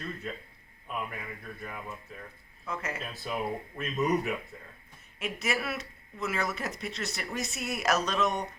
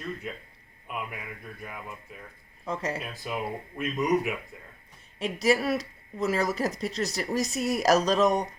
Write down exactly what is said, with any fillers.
uh, manager job up there. Okay. And so we moved up there. It didn't, when you're looking at the pictures, didn't we see a little